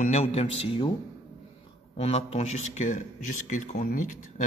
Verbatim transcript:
On est au D M C U, on attend jusqu'à jusqu'à qu'il connecte.